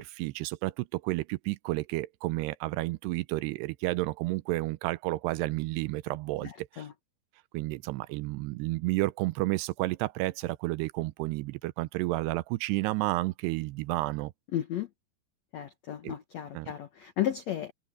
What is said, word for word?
superfici, soprattutto quelle più piccole che, come avrai intuito, ri richiedono comunque un calcolo quasi al millimetro a volte. Certo. Quindi insomma il m il miglior compromesso qualità prezzo era quello dei componibili per quanto riguarda la cucina, ma anche il divano. Mh-mh. Certo, E no, chiaro, eh. chiaro. Ma invece